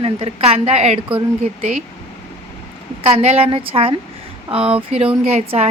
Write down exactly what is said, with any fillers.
नंतर कांदा ॲड करून घेते. कांद्याला ना छान फिरवून घ्यायचा आहे.